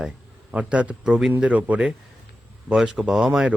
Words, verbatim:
অর্থাৎ প্রবীণদের ওপরে, বয়স্ক বাবা মায়ের